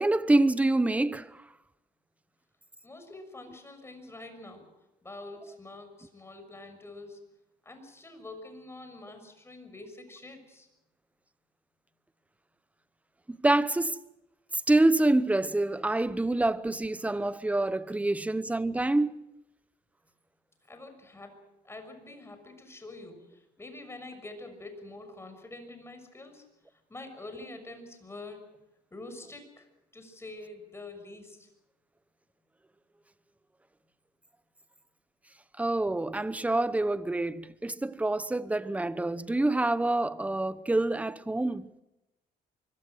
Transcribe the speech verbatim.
Kind of things do you make? Mostly functional things right now, bowls, mugs, small planters. I'm still working on mastering basic shapes. That's s- Still so impressive. I do love to see some of your creations sometime. I would hap- I would be happy to show you. Maybe when I get a bit more confident in my skills. My early attempts were rustic to say the least. Oh, I'm sure they were great. It's the process that matters. Do you have a, a kiln at home?